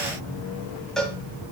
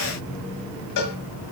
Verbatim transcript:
(no speech)